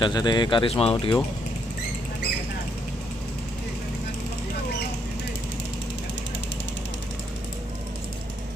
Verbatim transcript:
dan C T Karisma Audio.